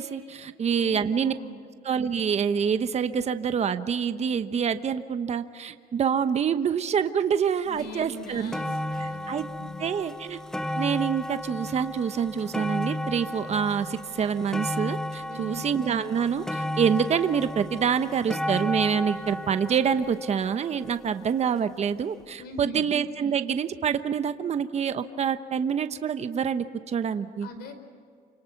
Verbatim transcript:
ఈ అన్నీ నేను చూసుకోవాలి. ఏ ఏది సరిగ్గా సర్దరు అది, ఇది, ఇది, అది అనుకుంటా డామ్ డీమ్ డూష్ అనుకుంటా చే అది చేస్తారు. అయితే నేనింకా చూసాను, చూసాను, చూసానండి. త్రీ ఫో ఆహ్, సిక్స్ సెవెన్ మంత్స్ చూసి ఇంకా అన్నాను, "ఎందుకండి మీరు ప్రతిదానికి అరుస్తారు? మేమేమన్నా ఇక్కడ పని చేయడానికొచ్చామా? నాకు అర్థం కావట్లేదు." పొద్దున్న లేచిన దగ్గర నుంచి పడుకునేదాకా మనకి ఒక టెన్ మినిట్స్ కూడా ఇవ్వరండి కూర్చోడానికి. అదే